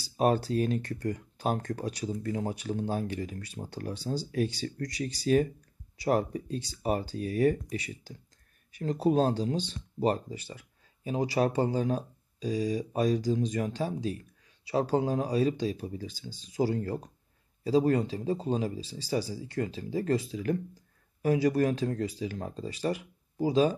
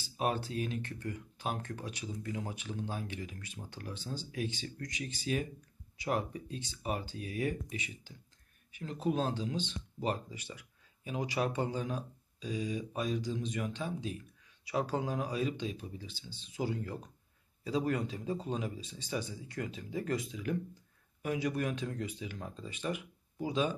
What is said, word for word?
artı y'nin küpü tam küp açılım binom açılımından geliyor demiştim hatırlarsanız. Eksi üç x y çarpı x artı y'ye eşitti. Şimdi kullandığımız bu arkadaşlar. Yani o çarpanlarına e, ayırdığımız yöntem değil. Çarpanlarını ayırıp da yapabilirsiniz. Sorun yok. Ya da bu yöntemi de kullanabilirsiniz. İsterseniz iki yöntemi de gösterelim. Önce bu yöntemi gösterelim arkadaşlar. Burada